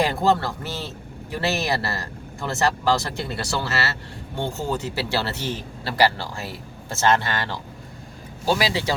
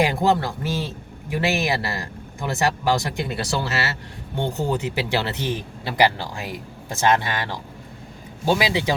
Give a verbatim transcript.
แจ้งความเนาะมีอยู่ในอันน่ะโทรศัพท์เบาสักจึงนี่ก็ส่งหาหมู่ครูที่เป็นเจ้าหน้าที่นำกันเนาะให้ประสานหาเนาะบ่แม่นแต่